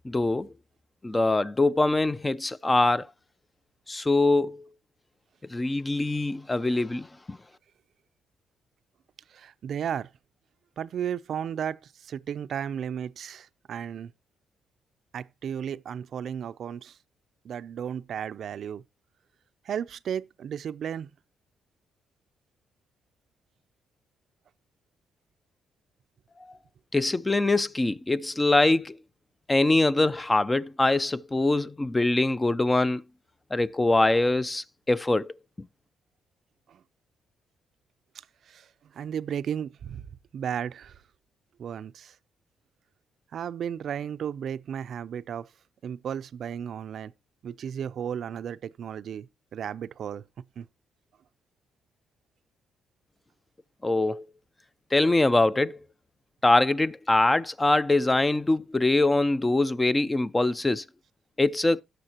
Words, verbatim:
though the dopamine hits are so readily available. They are, but we have found that sitting time limits and actively unfollowing accounts that don't add value helps take discipline. Discipline is key. It's like any other habit, I suppose. Building good one requires effort. And the breaking bad ones. I've been trying to break my habit of impulse buying online, which is a whole another technology rabbit hole. Oh, tell me about it. Targeted ads are designed to prey on those very impulses. It's a